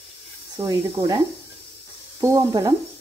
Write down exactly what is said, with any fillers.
so இது கூட பூவம்பழம்